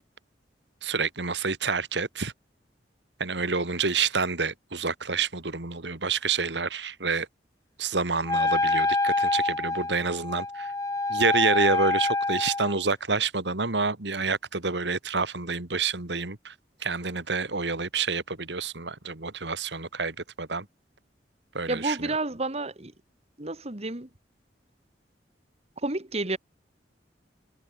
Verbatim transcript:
Sürekli masayı terk et. Hani öyle olunca işten de uzaklaşma durumun oluyor. Başka şeylere zamanını alabiliyor, dikkatini çekebiliyor. Burada en azından yarı yarıya böyle çok da işten uzaklaşmadan ama bir ayakta da böyle etrafındayım, başındayım. Kendini de oyalayıp şey yapabiliyorsun bence motivasyonu kaybetmeden. Böyle Ya bu düşünüyorum. biraz bana nasıl diyeyim komik geliyor.